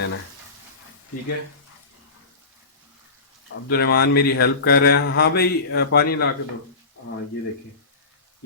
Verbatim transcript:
ठीक है। अब्दुल रहमान मेरी हेल्प कर रहे हैं। हाँ भाई पानी ला के दो। हाँ ये देखिए